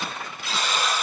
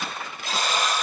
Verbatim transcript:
(no speech)